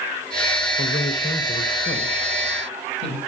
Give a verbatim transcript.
And when you cancel, it's finished. Mhm.